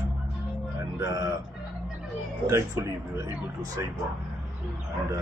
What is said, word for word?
and uh, thankfully we were able to save her. And, uh,